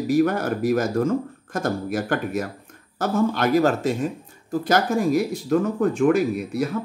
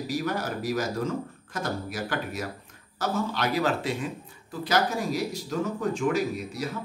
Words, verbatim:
B Y और B Y दोनों खत्म हो गया, कट गया। अब हम आगे बढ़ते हैं तो क्या करेंगे, इस दोनों को जोड़ेंगे। तो यहाँ